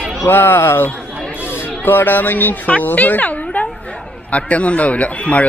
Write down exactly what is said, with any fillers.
വാവ്, കോടമഞ്ഞും അട്ടയൊന്നും ഉണ്ടാവില്ല, മഴ